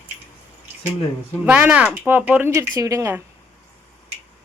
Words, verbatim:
வேணாம் பொ பொரிஞ்சிருச்சு விடுங்க.